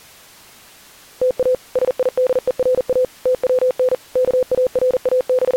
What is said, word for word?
(no speech)